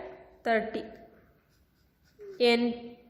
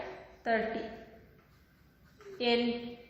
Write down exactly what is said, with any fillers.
thirty. N